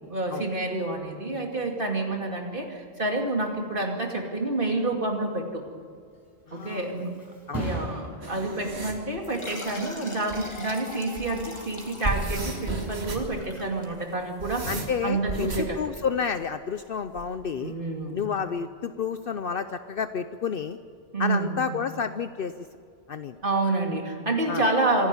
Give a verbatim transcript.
ఆహ్, అవును. సినారియో అనేది. అయితే తనేమన్నదంటే, "సరే నువ్వు నాకిప్పుడంతా చెప్పింది మెయిల్ రూపంలో పెట్టు." ఆ! ఓకే. అవును. యాహ్! అది పెట్టమంటే పెట్టేసాను. దాన్ని దాన్ని సీసీ అంటే సీసీ ట్యాగ్ చేసి ప్రిన్సిపల్‌కి కూడా పెట్టేసాననమాట. తనకి కూడా అంటే అంతా విత్ చూసేటట్టు. ప్రూఫ్స్ ఉన్నాయది. అదృష్టం బావుండి, హ్మ్. నువ్వు ఆ విత్ ప్రూఫ్స్ నువ్వు అలా చక్కగా పెట్టుకుని, హ్మ్. అదంతా కూడా సబ్మిట్ చేసేసావు అన్నీను. అవునండి. అంటే ఇది ఆ! చాలా